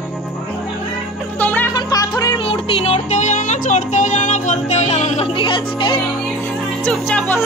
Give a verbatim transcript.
তোমরা এখন পাথরের মূর্তি, নড়তেও জানো না, চড়তেও জানো না, বলতেও জানো না, ঠিক আছে? চুপচাপ